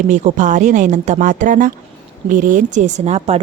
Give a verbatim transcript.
మీకు భార్యనైనంత మాత్రాన మీరేం చేసినా పడు